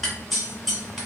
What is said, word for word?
(no speech)